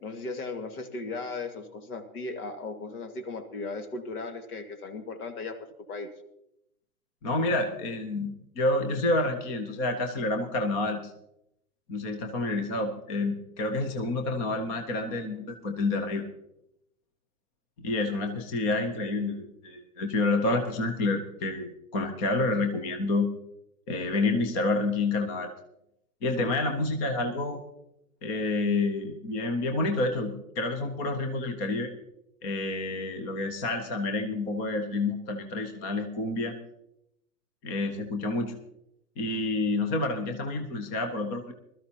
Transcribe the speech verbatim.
No sé si hacen algunas festividades o cosas así, o cosas así como actividades culturales que, que sean importantes allá pues, en tu país. No, mira, eh, yo, yo soy de Barranquilla, entonces acá celebramos carnavales. No sé si estás familiarizado. Eh, creo que es el segundo carnaval más grande del mundo después del de Río. Y es una festividad increíble. Eh, de hecho, yo a todas las personas que, le- que- con las que hablo les recomiendo eh, venir a visitar Barranquilla en carnavales. Y el tema de la música es algo eh, bien, bien bonito. De hecho, creo que son puros ritmos del Caribe. Eh, lo que es salsa, merengue, un poco de ritmos también tradicionales, cumbia, eh, se escucha mucho. Y no sé, Barranquilla está muy influenciada por otros